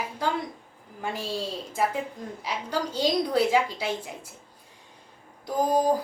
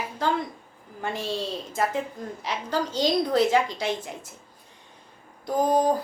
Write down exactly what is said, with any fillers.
একদম মানে যাতে একদম এন্ড হয়ে যাক এটাই চাইছে। তো